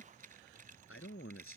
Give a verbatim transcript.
I don't want to